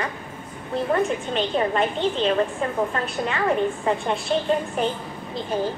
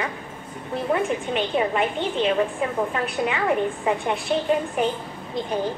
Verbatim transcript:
We wanted to make your life easier with simple functionalities such as shake and save, repay,